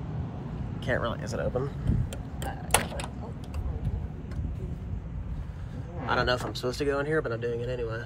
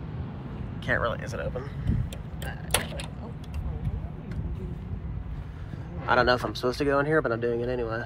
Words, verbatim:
Can't really, is it open? I don't know if I'm supposed to go in here, but I'm doing it anyway.